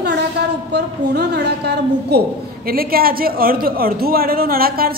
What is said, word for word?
નળાકાર ઉપર પૂર્ણ નળાકાર મૂકો એટલે કે આ જે અર્ધ અડધું વાળેલો નળાકાર